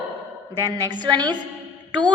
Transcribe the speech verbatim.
Then next one is two